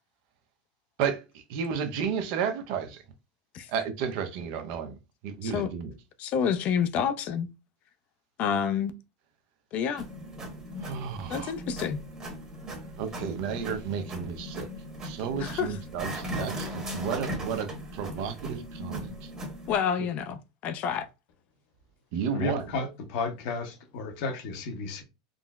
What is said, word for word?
But he was a genius at advertising. Uh, it's interesting you don't know him. He, he so, was a genius. So was James Dobson. Um, but yeah, that's interesting. Okay, now you're making me sick. So was James Dobson. That's, what a what a provocative comment. Well, you know, I tried. You we want to cut the podcast, or it's actually a C B C